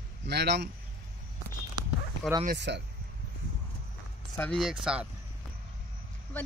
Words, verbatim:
Madam और Amit sir सभी एक साथ।